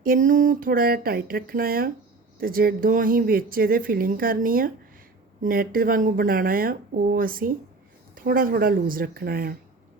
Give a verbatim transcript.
ਇਹਨੂੰ ਥੋੜਾ ਜਿਹਾ ਟਾਈਟ ਰੱਖਣਾ ਆ ਤੇ ਜਦੋਂ ਅਸੀਂ ਵਿੱਚ ਇਹਦੇ ਫਿਲਿੰਗ ਕਰਨੀ ਆ ਨੈਟ ਵਾਂਗੂ ਬਣਾਉਣਾ ਆ ਉਹ ਅਸੀਂ ਥੋੜਾ ਥੋੜਾ ਲੂਜ਼ ਰੱਖਣਾ ਆ।